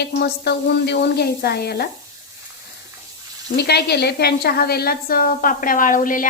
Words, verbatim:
एक मस्त ऊन देऊन घ्यायचं आहे याला। मी काय केले, फॅनच्या हवेलाच पापड्या वाळवलेल्या